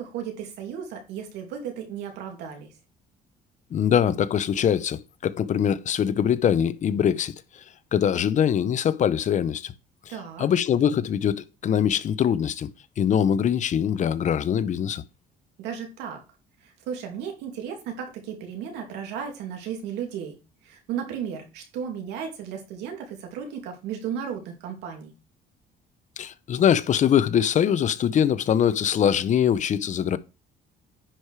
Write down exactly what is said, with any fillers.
Выходит из союза, если выгоды не оправдались. Да, такое случается, как, например, с Великобританией и Брексит, когда ожидания не совпали с реальностью. Так. Обычно выход ведет к экономическим трудностям и новым ограничениям для граждан и бизнеса. Даже так. Слушай, а мне интересно, как такие перемены отражаются на жизни людей. Ну, например, что меняется для студентов и сотрудников международных компаний? Знаешь, после выхода из Союза студентам становится сложнее учиться за границей.